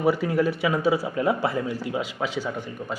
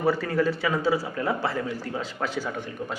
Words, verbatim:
वरती निघाल्याच्या नंतरच आपल्याला पाहायला मिळेल ती पाचशे साठ असेल किंवा